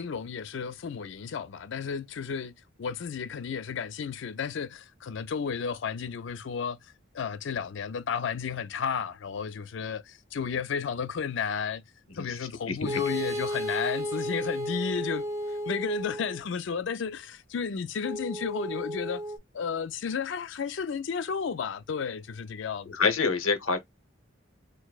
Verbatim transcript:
容也是父母影响吧，但是就是我自己肯定也是感兴趣，但是可能周围的环境就会说，呃，这两年的大环境很差，然后就是就业非常的困难，特别是头部就业就很难，资薪很低，就每个人都在这么说。但是就是你其实进去后，你会觉得，呃，其实还还是能接受吧，对，就是这个样子，还是有一些夸。